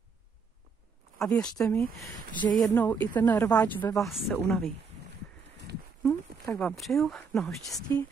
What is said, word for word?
A věřte mi, že jednou i ten rváč ve vás se unaví. Hm, tak vám přeju mnoho štěstí.